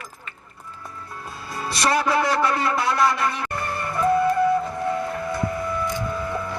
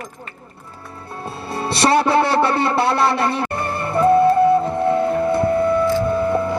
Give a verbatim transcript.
शौक को कभी पाला नहीं।